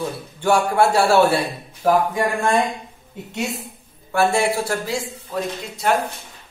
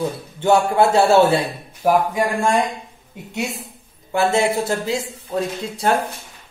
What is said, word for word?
जो आपके पास ज्यादा हो जाएंगे। तो आपको क्या करना है, इक्कीस पांच एक सौ छब्बीस और इक्कीस छल